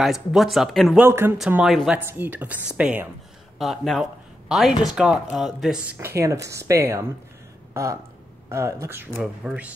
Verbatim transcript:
Guys, what's up, and welcome to my Let's Eat of Spam. Uh, now, I just got uh, this can of Spam. Uh, uh, it looks reversed.